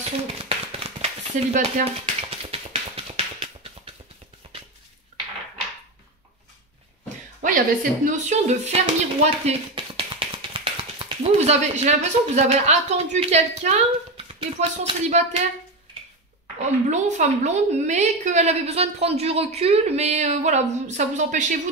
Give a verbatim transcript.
célibataire. Ouais, il y avait cette notion de faire miroiter. Vous, vous avez, j'ai l'impression que vous avez attendu quelqu'un, les poissons célibataires, homme blond, femme blonde, mais qu'elle avait besoin de prendre du recul, mais euh, voilà, vous, ça vous empêchez vous